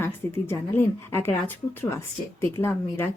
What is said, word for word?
আর স্মৃতি জানালেন এক রাজপুত্র আসছে। দেখলাম মীরা